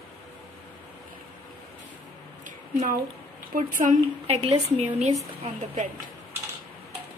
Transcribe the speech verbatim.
Now put some eggless mayonnaise on the bread.